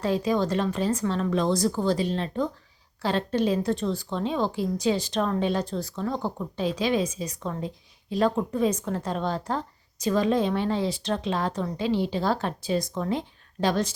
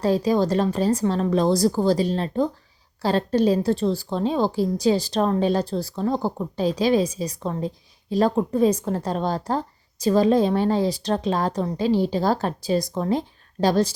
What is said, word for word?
అయితే వదలం ఫ్రెండ్స్. మనం బ్లౌజుకు వదిలినట్టు correct length చూసుకొని ఒక ఇంచు ఎక్స్ట్రా ఉండేలా చూసుకొని ఒక కుట్టు అయితే వేసేసుకోండి. ఇలా కుట్టు వేసుకున్న తర్వాత చివర్లో ఏమైనా ఎక్స్ట్రా క్లాత్ ఉంటే నీట్గా కట్ చేసుకొని డబుల్